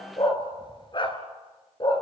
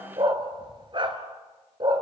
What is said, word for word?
(no speech)